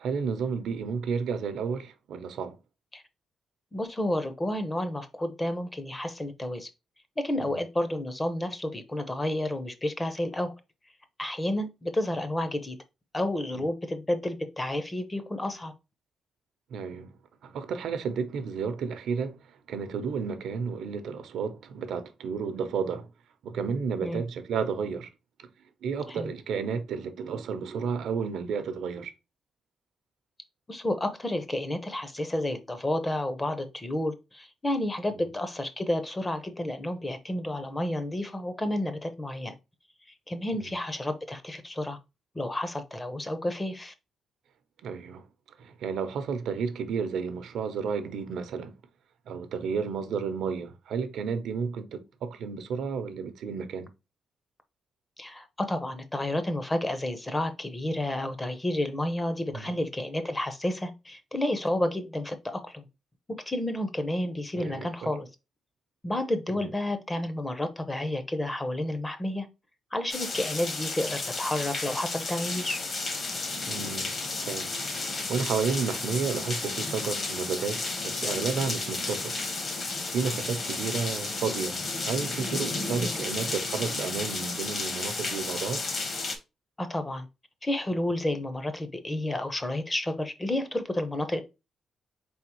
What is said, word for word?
هل النظام البيئي ممكن يرجع زي الأول والّا صعب؟ بُص، هو رجوع النوع المفقود ده ممكن يحسّن التوازن، لكن إمم. أوقات برضه النظام نفسه بيكون اتغيّر ومش بيرجع زي الأول. أحيانًا بتظهر أنواع جديدة أو ظروف بتتبدل بالتعافي بيكون أصعب. أيوه. أكتر حاجة شدّتني في زيارتي الأخيرة كانت هدوء المكان وقلة الأصوات بتاعة الطيور والضفادع، وكمان إمم. النباتات شكلها اتغيّر. إيه أكتر حلو. الكائنات اللي بتتأثّر بسرعة أول ما البيئة تتغيّر؟ بُص، هو أكتر الكائنات الحسّاسة زي الضفادع وبعض الطيور، يعني حاجات إمم. بتتأثّر كده بسرعة جدًا لإنّهم بيعتمدوا على مَيّة نضيفة وكمان نباتات معيّنة. كمان في إمم. حشرات بتختفي بسرعة لو حصل تلوث أو جفاف. أيوه. يعني لو حصل تغيير كبير زي مشروع زراعي جديد مثلًا أو تغيير مصدر المَيّة، هل الكائنات دي ممكن تتأقلم بسرعة والّا بتسيب المكان؟ آه طبعًا، التغيرات المفاجئة زي الزراعة الكبيرة أو تغيير المَيّة دي إمم. بتخلّي الكائنات الحساسة تلاقي صعوبة جدًا في التأقلم، وكتير منهم كمان بيسيب أيوه المكان فعلًا. خالص. بعض الدول إمم. بقى بتعمل ممرات طبيعية كده حوالين المحمية علشان الكائنات دي تقدر تتحرك لو حصل تغيير. إمم. فاهم. وأنا حوالين المحمية لاحظت في شجر ونباتات بس أغلبها مش منتشر، في مسافات كبيرة فاضية، هل في طرق تساعد الكائنات تتحرك بأمان بين المناطق دي وبعضها؟ آه طبعًا، في حلول زي الممرات البيئية أو شرايط الشجر اللي هي بتربط المناطق